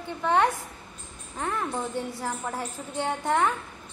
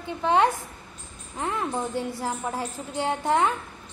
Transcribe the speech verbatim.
के पास। हाँ, बहुत दिन से हम पढ़ाई छूट गया था।